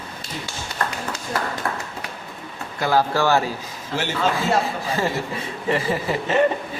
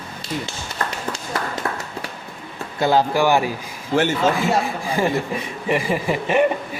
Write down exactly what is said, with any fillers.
कल आपका बारी।